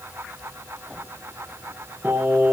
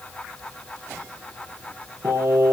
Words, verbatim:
(no speech)